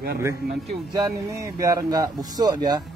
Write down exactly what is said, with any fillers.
Biar nanti hujan ini biar nggak busuk dia.